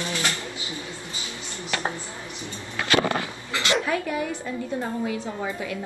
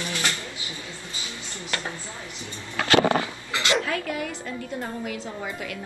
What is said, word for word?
Hi guys! Andito na ako ngayon sa kwarto and